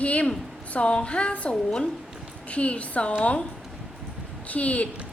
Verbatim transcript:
พิมพ์สองห้าศูนย์ขีดสองขีด